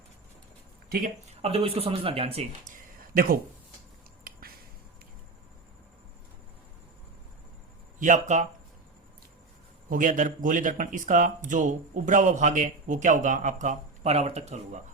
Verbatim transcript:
ठीक है, अब देखो इसको समझना ध्यान से। देखो ये आपका हो गया दर्प गोले दर्पण, इसका जो उभरा हुआ भाग है वो क्या होगा, आपका परावर्तक तल होगा।